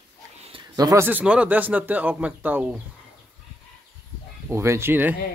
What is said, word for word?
Dona Francisco, na hora dessa ainda tem... Olha como é que tá o... O ventinho, né? É.